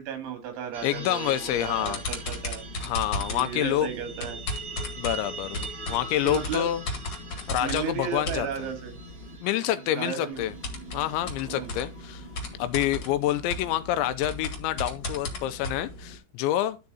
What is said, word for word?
Time में होता था एकदम वैसे। हाँ हाँ, वहाँ के लोग बराबर, वहाँ के लोग तो राजा को भगवान चाहते। मिल सकते मिल सकते हाँ हाँ मिल सकते। अभी वो बोलते हैं कि वहाँ का राजा भी इतना डाउन टू अर्थ पर्सन है जो